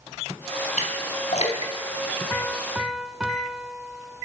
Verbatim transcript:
(no speech)